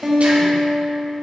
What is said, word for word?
(no speech)